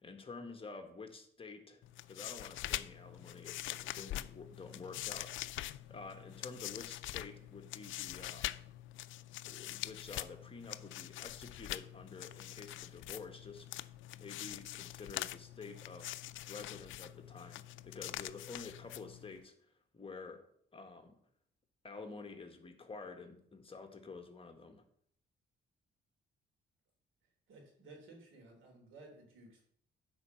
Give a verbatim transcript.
In terms of which state, because I don't want to stay in the alimony if things don't work out. Uh, in terms of which state would be the, uh, which uh, the prenup would be executed under in case of a divorce, just maybe consider the state of residence at the time, because there's only a couple of states where um, alimony is required, and, and South Dakota is one of them. That's, that's interesting. I'm, I'm glad that you